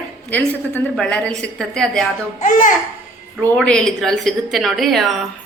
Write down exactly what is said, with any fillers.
ಎಲ್ಲಿ ಸಿಗುತ್ತಂದ್ರೆ ಬಳ್ಳಾರಿಯಲ್ಲಿ ಸಿಗ್ತತೆ. ಅದು ಯಾವುದೋ ರೋಡ್ ಹೇಳಿದ್ರು ಅಲ್ಲಿ ಸಿಗುತ್ತೆ ನೋಡಿ.